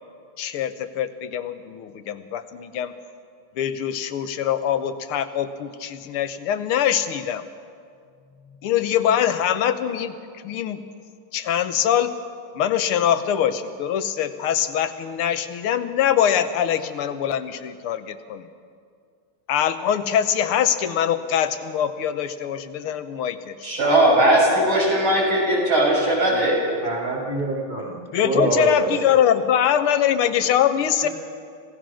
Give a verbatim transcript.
چرت پرت بگم و دروغ بگم. وقتی میگم به جز شرشر آب و تق و پوک چیزی نشنیدم، نشنیدم. اینو دیگه باید همتون این تو این چند سال منو شناخته باشید، درسته؟ پس وقتی نشنیدم نباید الکی منو بلند میشدید تارگت کنید. الان کسی هست که منو قطعی مافیا داشته باشه؟ بزنه رو مایکش. شما بستی پشت مایکت یه چالش چقدره؟ به تو چه ربطی داره؟ تو حق نداری، مگه شهاب نیست؟